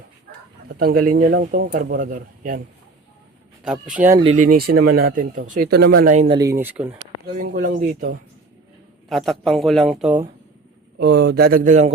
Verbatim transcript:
Tatanggalin nyo lang tong carburetor. Yan. Tapos yan, lilinisin naman natin to. So ito naman ay nalinis ko na. Gawin ko lang dito, tatakpan ko lang to o dadagdagan ko